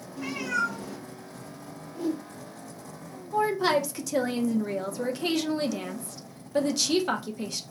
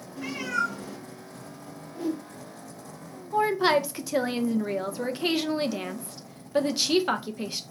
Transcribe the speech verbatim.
Hornpipes, cotillions, and reels were occasionally danced, but the chief occupation